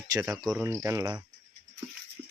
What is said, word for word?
स्वच्छता करून त्यांना